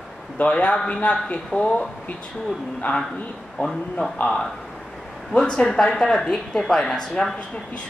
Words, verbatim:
দয়া বিনা কেহ কিছু নাহি অন্য আর। বলছেন তাই তারা দেখতে পায় না। শ্রীরামকৃষ্ণ কি